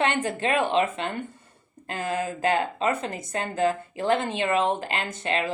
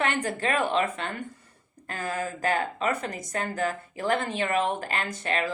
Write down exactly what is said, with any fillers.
finds a girl orphan. Uh, the orphanage sent the eleven-year-old Anne Shirley